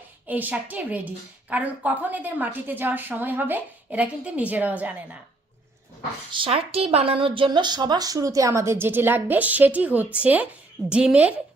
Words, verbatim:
এই শাকটি রেডি। কারণ কখন এদের মাটিতে যাওয়ার সময় হবে এরা কিন্তু নিজেরাও জানে না। শাকটি বানানোর জন্য সবার শুরুতে আমাদের যেটি লাগবে সেটি হচ্ছে ডিমের